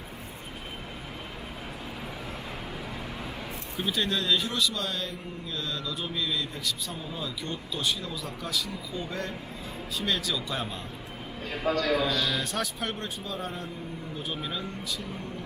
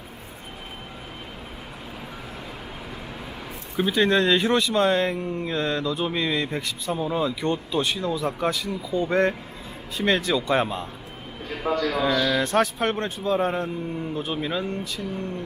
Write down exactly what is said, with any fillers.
그 밑에 있는 히로시마행 노조미 백십삼 호는 교토, 시노오사카, 신코베, 히메지, 오카야마. 사십팔 분에 출발하는 노조미는 신